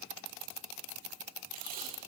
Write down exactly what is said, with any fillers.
(no speech)